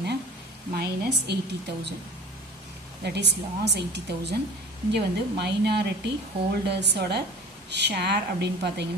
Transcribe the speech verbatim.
minus eighty thousand. That is loss eighty thousand. இங்கே வந்து minority holders ஓட share அப்படின்னு பார்த்தீங்கன்னா